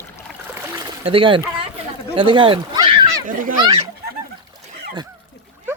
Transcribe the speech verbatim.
এদিকে আইন এদিকে আইন এদিকে আইন